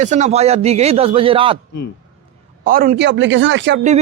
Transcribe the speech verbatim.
F I are the गई दस बजे रात और उनकी एप्लीकेशन एक्सेप्ट भी